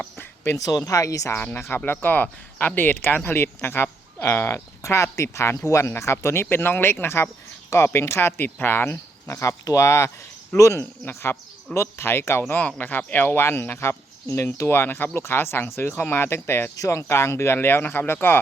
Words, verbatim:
เป็นโซนภาคอีสานนะครับแล้วก็อัปเดตการผลิตนะครับคลาดติดผานพวนนะครับตัวนี้เป็นน้องเล็กนะครับก็เป็นคลาดติดผานนะครับตัวรุ่นนะครับรถไถเก่านอกนะครับ แอล วัน นะครับหนึ่งตัวนะครับลูกค้าสั่งซื้อเข้ามาตั้งแต่ช่วงกลางเดือนแล้วนะครับแล้วก็